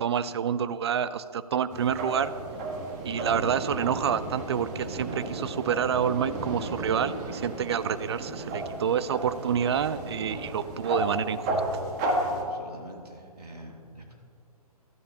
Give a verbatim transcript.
toma el segundo lugar, o sea, toma el primer lugar, y la verdad eso le enoja bastante porque él siempre quiso superar a All Might como su rival y siente que al retirarse se le quitó esa oportunidad eh, y lo obtuvo de manera injusta.